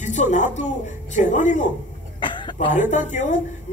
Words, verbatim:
기초 나토 제로니모 바르타 티온